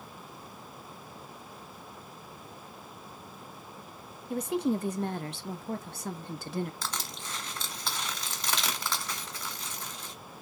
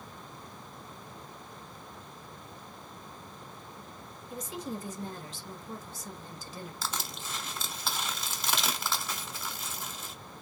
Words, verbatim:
He was thinking of these matters when Porthos summoned him to dinner.